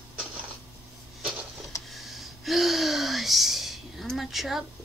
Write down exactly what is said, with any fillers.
Let's see. I'm gonna chop